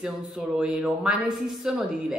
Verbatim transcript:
un solo elo, ma ne esistono di diversi.